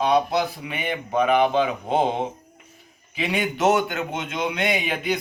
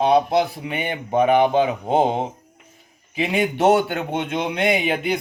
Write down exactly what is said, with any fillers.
आपस में बराबर हो, किन्हीं दो त्रिभुजों में यदि